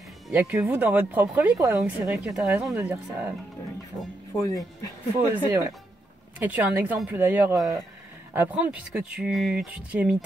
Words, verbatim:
il n'y a que vous dans votre propre vie, quoi. Donc c'est vrai que tu as raison de dire ça. Il faut, faut oser. Faut oser, ouais. Et tu as un exemple d'ailleurs euh, à prendre puisque tu t'y es mis